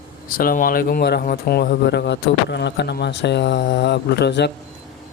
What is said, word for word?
Assalamualaikum warahmatullahi wabarakatuh. Perkenalkan, nama saya Abdul Razak.